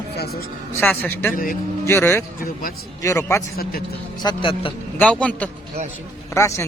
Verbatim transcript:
सहासष्ट झिरो एक झिरो पाच झिरो पाच सत्याहत्तर सत्याहत्तर गाव कोणतं राशन?